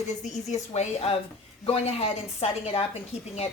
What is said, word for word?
It is the easiest way of going ahead and setting it up and keeping it